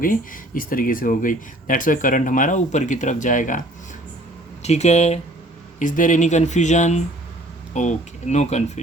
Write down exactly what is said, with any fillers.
इस तरीके से हो गई, दैट्स वाई करंट हमारा ऊपर की तरफ जाएगा। ठीक है, is there any confusion? Okay, no confusion.